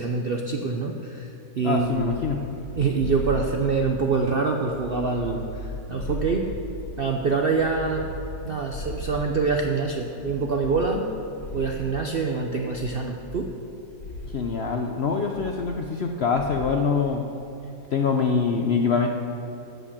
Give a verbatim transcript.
de los chicos, ¿no? Y, ah, sí, me imagino. Y, y yo, por hacerme un poco el raro, pues jugaba al, al hockey, uh, pero ahora ya nada, solamente voy al gimnasio, voy un poco a mi bola, voy al gimnasio y me mantengo así sano. ¿Tú? Genial. No, yo estoy haciendo ejercicio en casa, igual no tengo mi, mi equipamiento.